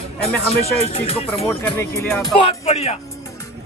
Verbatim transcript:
मैं हमेशा इस चीज को प्रमोट करने के लिए आता हूँ। बहुत बढ़िया।